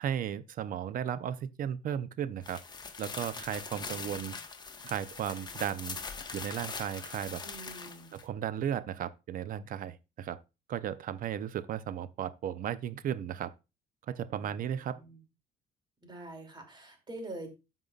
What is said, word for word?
ให้สมองได้รับออกซิเจนเพิ่มขึ้นน่ะครับ แล้วก็คลายความกังวล คลายความดันอยู่ในร่างกาย คลายแบบ อืม เอ่อ ความดันเลือดน่ะครับอยู่ในร่างกายนะครับ ก็จะทำให้รู้สึกว่าสมองปลอดโปร่งมากยิ่งขึ้นนะครับ ก็จะประมาณนี้เลยครับ อืม ได้ค่ะ ได้เลย